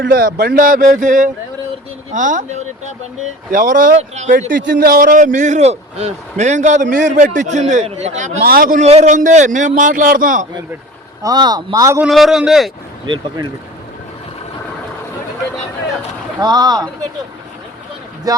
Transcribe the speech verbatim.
బండి ఆపేసి ఎవరో పెట్టించింది, ఎవరో మీరు, మేం కాదు, మీరు పెట్టించింది. మాకు నోరు ఉంది, మేము మాట్లాడతాం. మాకు నోరు ఉంది.